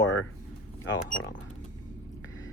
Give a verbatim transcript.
Or, oh, hold on.